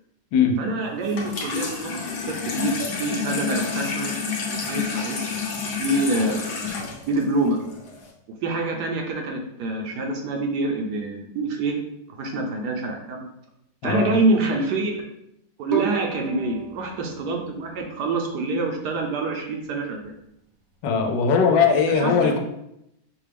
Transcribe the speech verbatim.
إمم. فأنا جاي من الكلية الصبح الصبح دي في أنا باقسّمها شوية حاجات، في في دبلومة وفي حاجة تانية كده كانت شهادة اسمها بي دي ب بي إف إيه Professional Financial Account. فأنا جاي آه. من خلفية كلّها أكاديمية، رُحت اصطدمت بواحد خلّص كلية واشتغل بقى له عشرين سنة شغال. آه، وهو بقى إيه هو اكتشفت الك